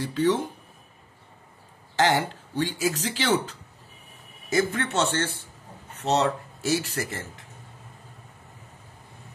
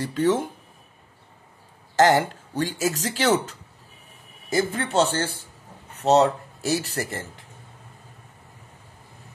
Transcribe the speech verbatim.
C P U and will execute every process for eight seconds.